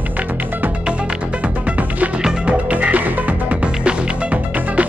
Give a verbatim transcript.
(no speech)